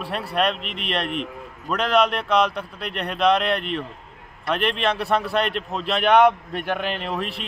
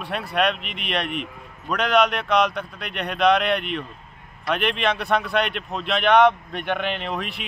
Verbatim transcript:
ਸਿੰਘ ਸਾਹਿਬ ਜੀ ਦੀ है जी ਬੁੜੇ ਦਾਲ ਦੇ ਅਕਾਲ ਤਖਤ ਦੇ ਜਹੇਦਾਰ है जी। ਉਹ ਹਜੇ भी अंग संग साहिब च फौजा जा विचर रहे हैं। ਉਹੀ